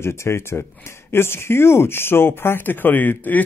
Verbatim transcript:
agitated. It's huge, so practically it